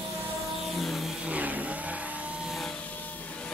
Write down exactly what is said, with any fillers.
(no speech)